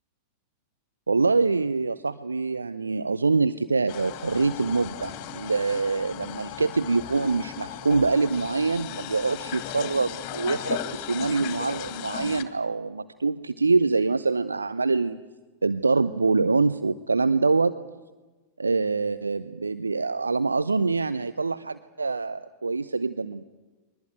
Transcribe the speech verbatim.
والله يا صاحبي، يعني أظن الكتابة وحرية المبدع. ل- لما الكاتب يكون محكوم بقالب معين، ما بيعرفش يكرس أو يقرأ بميل معر- معين أو مكتوب كتير، زي مثلا أعمال ال- الضرب والعنف والكلام دوت. آه، ب- ب- على ما أظن يعني هيطلع حاجة كويسة جدا منه.